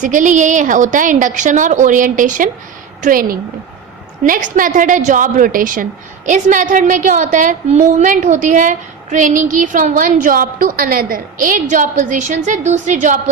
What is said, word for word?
Basically ये होता है इंडक्शन और ओरिएंटेशन ट्रेनिंग में। नेक्स्ट मेथड है जॉब रोटेशन। इस मेथड में क्या होता है, मूवमेंट होती है ट्रेनिंग की from one job to another, एक जॉब पोजीशन से दूसरी जॉब